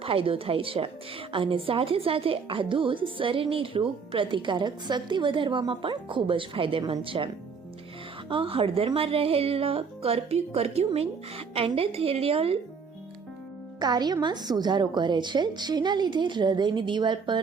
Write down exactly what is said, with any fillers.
ફાયદો થાય છે અને સાથે સાથે આ દૂધ શરીરની રોગ પ્રતિકારક શક્તિ વધારવામાં પણ ખૂબ જ ફાયદેમંદ છે. હળદરમાં રહેલ કર્પ્યુ કર્ક્યુમિન એન્ડોથેલિયલ કાર્યમાં સુધારો કરે છે, જેના લીધે હૃદયની દિવાલ પર